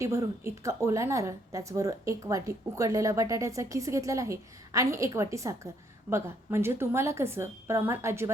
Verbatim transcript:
वाटी भरून इतका ओला नारळ, त्याचबरोबर एक वाटी उकडलेला बटाट्याचा किस घेतलेला आहे आणि एक वाटी साखर. बघा, म्हणजे तुम्हाला कसं प्रमाण अजिबात